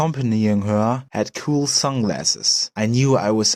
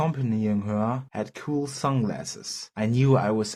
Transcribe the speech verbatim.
accompanying her had cool sunglasses. I knew I was